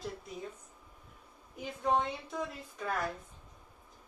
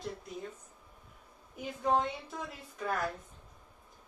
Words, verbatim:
adjective is going to describe